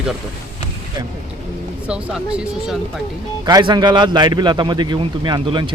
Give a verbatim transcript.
करतो. सौ साक्षी सुशांत पाटील. काय सांगाल आज लाईट बिल हातामध्ये घेऊन तुम्ही आंदोलन